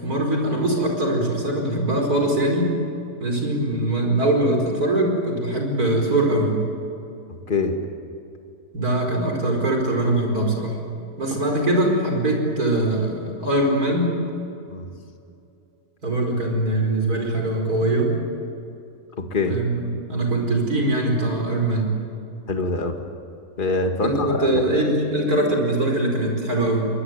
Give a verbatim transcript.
مارفل انا بص اكتر شخصيه كنت بحبها خالص يعني، ماشي، من من اول ما بدات اتفرج كنت بحب ثور قوي. اوكي. ده كان اكتر كاركتر انا بحبها بصراحه. بس بعد كده حبيت ايرون مان. ده برضه كان يعني بالنسبه لي حاجه قويه. اوكي. فاهم، انا كنت التيم يعني بتاع ايرون مان. حلو ده قوي. اتفرجت انت كنت على ايه إيه الكاركتر بالنسبه لك اللي كانت حلوه قوي؟